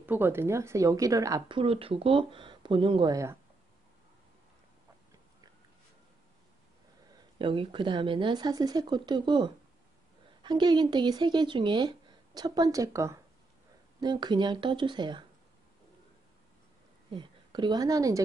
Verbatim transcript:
예쁘거든요. 그래서 여기를 앞으로 두고 보는 거예요. 여기 그 다음에는 사슬 세 코 뜨고 한길긴뜨기 세 개 중에 첫 번째 거는 그냥 떠주세요. 네. 그리고 하나는 이제